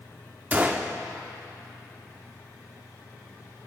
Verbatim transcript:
(no speech)